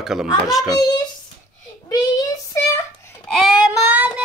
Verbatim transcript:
Bakalım Barışkan. Ama birisi, birisi e, mavi